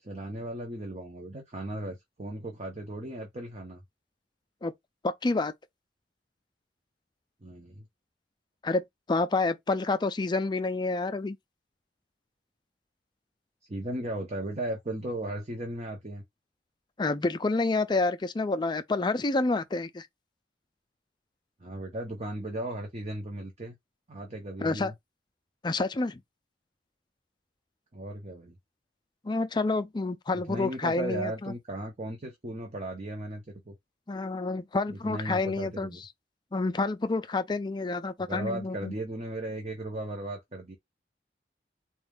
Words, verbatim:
चलाने वाला भी दिलवाऊंगा बेटा, खाना वैसे फोन को खाते थोड़ी एप्पल खाना। अब पक्की बात। हम्म। अरे पापा, एप्पल का तो सीजन भी नहीं है यार अभी। सीजन क्या होता है बेटा, एप्पल तो हर सीजन में आते हैं। अ, बिल्कुल नहीं आते यार, किसने बोला एप्पल हर सीजन में आते हैं क्या? हाँ बेटा, दुकान पे जाओ, हर सीजन पे मिलते हैं, आते कभी भी ऐसा? नहीं। सच में? और क्या भाई। हाँ, चलो। फल इतना ही फ्रूट नहीं खाए पता नहीं है यार, तो। तुम कहाँ कौन से स्कूल में पढ़ा दिया मैंने तेरे को। हाँ, फल इतना फ्रूट ही नहीं खाए नहीं पता है तो। तेरे को। हम फल फ्रूट खाते नहीं है, ज्यादा पता नहीं बर्बाद कर होगा। दिए तूने, मेरा एक एक रुपया बर्बाद कर दी।